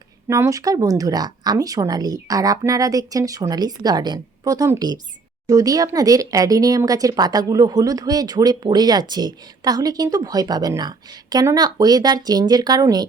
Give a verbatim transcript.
नमस्कार बंधुरा, आमी सोनाली और आपनारा देखছেন সোনালিস গার্ডেন। प्रथम टिप्स, যদি আপনাদের অ্যাডিনিয়াম গাছের পাতাগুলো হলুদ হয়ে ঝরে পড়ে যাচ্ছে তাহলে কিন্তু ভয় পাবেন না, কেননা ওয়েদার চেঞ্জের কারণে